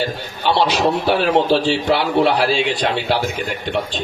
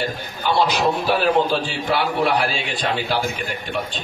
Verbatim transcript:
আমার সন্তানের মতো যে প্রাণগুলো হারিয়ে গেছে আমি তাদেরকে দেখতে পাচ্ছি।